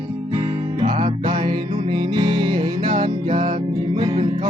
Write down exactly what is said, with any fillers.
อยากได้นู่นนี่นี่ให้นานอยากมีเหมือนเป็นเขา